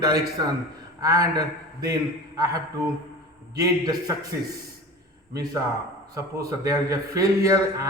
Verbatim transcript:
direction, and then I have to get the success. Means uh, suppose there is a failure